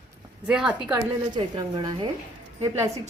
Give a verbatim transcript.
जे हाती काढलेलं चैत्रांगण आहे हे प्लॅस्टिक